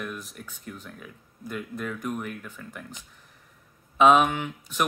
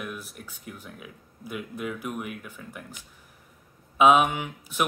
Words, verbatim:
is excusing it. They're, they're two very different things. Um, so